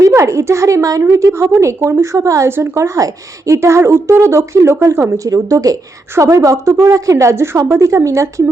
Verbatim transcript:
এবার ইটাহারে মাইনরিটি ভবনে কর্মী সভা আয়োজন করা হয় ইটাহার উত্তর ও দক্ষিণ লোকাল কমিটির উদ্যোগে। সভায় বক্তব্য রাখেন রাজ্য সম্পাদিকা মীনাক্ষী